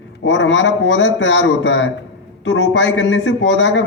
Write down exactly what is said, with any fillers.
और हमारा पौधा तैयार होता है। तो रोपाई करने से पौधा का